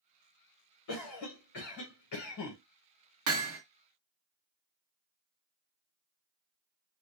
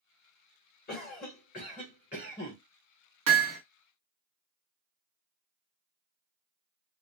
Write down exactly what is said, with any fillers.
(no speech)